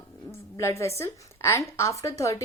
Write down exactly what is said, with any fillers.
blood vessel, and after thirty